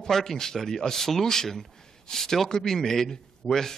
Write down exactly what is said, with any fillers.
parking study, a solution still could be made with